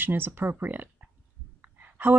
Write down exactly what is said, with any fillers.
is appropriate. However,